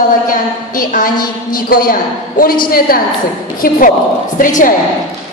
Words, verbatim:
Лакян и Ани Никоян. Уличные танцы, хип-хоп. Встречаем!